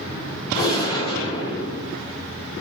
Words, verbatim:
(no speech)